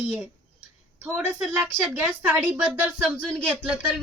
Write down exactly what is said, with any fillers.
थोडस लक्षात घ्या, साडीबद्दल समजून घेतलं तर